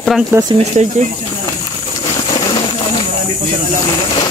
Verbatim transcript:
Prank daw si Mister J.